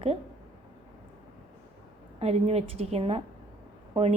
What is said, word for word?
അരിഞ്ഞു വെച്ചിരിക്കുന്ന